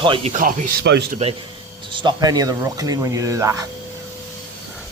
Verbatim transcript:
tight your copy is supposed to be to stop any of the ruckling when you do that.